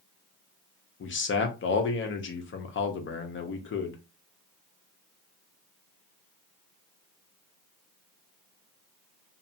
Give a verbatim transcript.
We sapped all the energy from Aldebaran that we could.